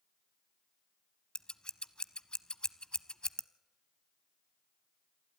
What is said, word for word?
(no speech)